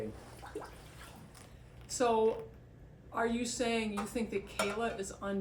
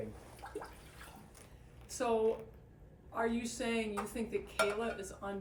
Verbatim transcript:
So, are you saying you think that Kayla is un-